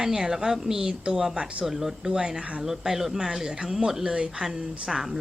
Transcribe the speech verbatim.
เนี่ยแล้วก็มีตัวบัตรส่วนลดด้วยนะคะลดไปลดมาเหลือทั้งหมดเลยพันสาม